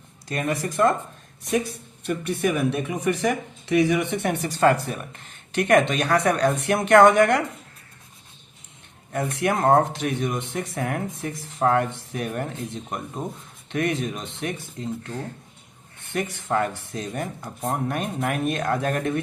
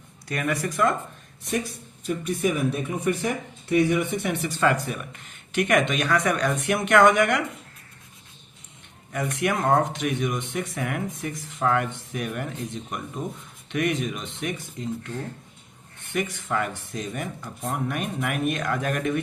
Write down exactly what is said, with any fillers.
Three hundred six और six fifty seven, देख लूं फिर से, three zero six and six five seven, ठीक है। तो यहां से अब एलसीएम क्या हो जाएगा, LCM of three zero six and six five seven is equal to three zero six into six five seven upon nine, nine ये आ जाएगा डिवीजन